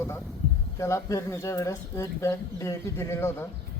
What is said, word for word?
होता त्याला पेरणीच्या वेळेस एक बॅग डी ए पी दिलेला होता